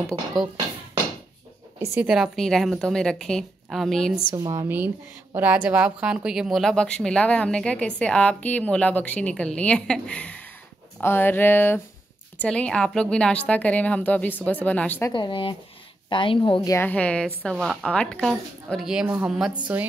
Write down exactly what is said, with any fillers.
को इसी तरह अपनी रहमतों में रखें, आमीन सुमा आमीन। और आज अवाब ख़ान को ये मौला बख्श मिला हुआ है, हमने कहा कि इससे आपकी मौला बख्शी निकलनी है। और चलें आप लोग भी नाश्ता करें, हम तो अभी सुबह सुबह नाश्ता कर रहे हैं। टाइम हो गया है सवा आठ का और ये मोहम्मद सोए